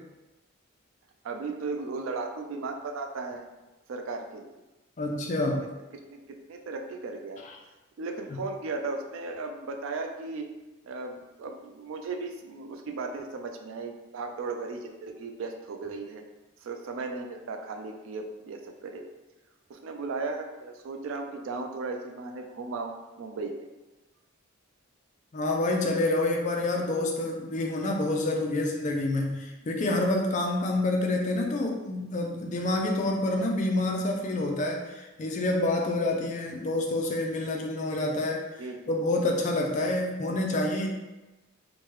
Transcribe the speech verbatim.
अभी तो एक वो लड़ाकू विमान बनाता है सरकार की। अच्छा। कितनी कितनी कितनी तरक्की कर गया। लेकिन फोन किया था उसने, अब बताया कि अ, अब मुझे भी उसकी बातें समझ में आई। भाग दौड़ भरी जिंदगी व्यस्त हो गई है, स- समय नहीं मिलता खाने की, अब ये सब करे। उसने बुलाया, सोच रहा हूँ कि जाऊं थोड़ा इसी बहाने घूम आऊं मुंबई। हाँ भाई चले रहो एक बार यार, दोस्त भी होना बहुत जरूरी है जिंदगी में। क्योंकि हर वक्त काम काम करते रहते हैं ना, तो अ, दिमागी तौर पर ना बीमार सा फील होता है। इसलिए बात हो जाती है, दोस्तों से मिलना जुलना हो जाता है, जी तो बहुत अच्छा लगता है, होने चाहिए।